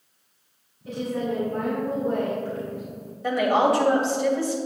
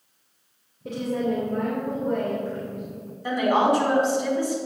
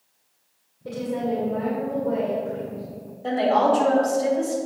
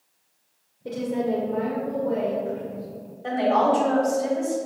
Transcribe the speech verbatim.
It is an admirable way of putting it. Then they all drew up stiff as